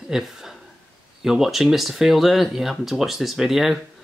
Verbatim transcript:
If you're watching Mister Fielder, you happen to watch this video,